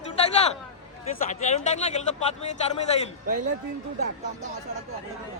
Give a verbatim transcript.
तू टाकला ते साठी आणून टाकला गेलं तर पाच महिने चार महिने जाईल. पहिल्या तीन तू टाक.